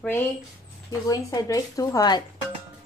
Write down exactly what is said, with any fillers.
Ray, you go inside. Ray, it's too hot.